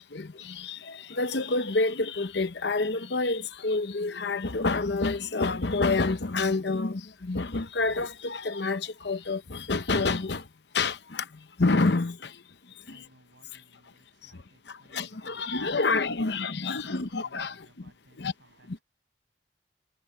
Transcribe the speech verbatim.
That's a good way to put it. I remember in school we had to analyze uh, poems, and uh, it kind of took the magic out of it for me. Uh, what do you mean? I find analyzing poetry a bit frustrating sometimes.